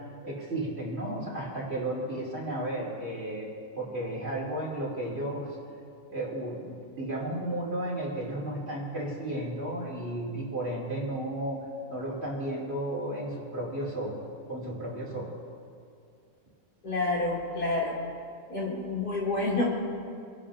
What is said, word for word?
existen, ¿no? O sea, hasta que lo empiezan a ver, eh, porque es algo en lo que ellos, eh, u- digamos, un mundo en el que ellos no están creciendo y, y por ende no, no lo están viendo en sus propios ojos, con sus propios ojos. Claro, claro. Eh, muy bueno.